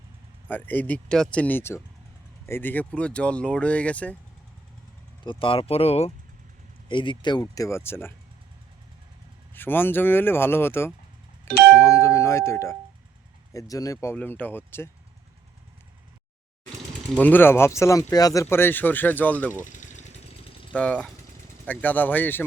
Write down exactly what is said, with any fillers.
আর এই দিকটা হচ্ছে নিচু, এইদিকে পুরো জল লোড হয়ে গেছে, তো তারপরেও এই দিকটা উঠতে পারছে না। সমান জমি হলে ভালো হতো, কিন্তু সমান জমি নয় তো এটা, এর জন্যই প্রবলেমটা হচ্ছে। বন্ধুরা ভাবছিলাম পেঁয়াজের পরে এই সরষেয় জল দেব, তা এক দাদা ভাই এসে